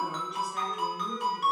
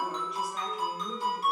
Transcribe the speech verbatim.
just have to remove